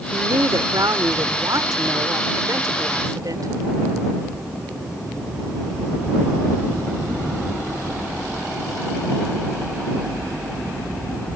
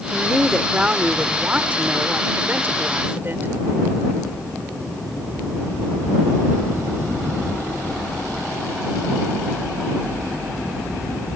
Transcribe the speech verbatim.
He knew that Brownie would want to know what prevented the accident.